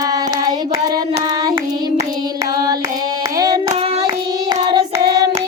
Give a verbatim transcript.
driver नाही मिलले नैहर से